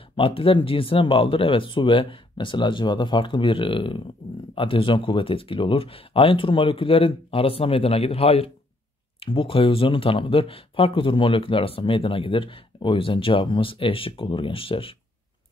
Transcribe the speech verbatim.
Maddelerin cinsine bağlıdır. Evet, su ve mesela civada farklı bir e, adezyon kuvveti etkili olur. Aynı tür moleküllerin arasına meydana gelir. Hayır. Bu kohezyonun tanımıdır. Farklı tür moleküller arasında meydana gelir. O yüzden cevabımız E şıkkı olur gençler.